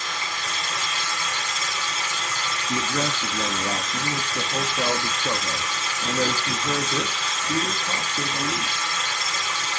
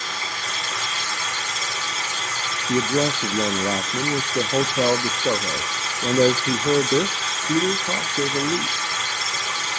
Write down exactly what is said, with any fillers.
The address of young Rockman was the Hotel de Soho, and as he heard this, Peter's heart gave a leap.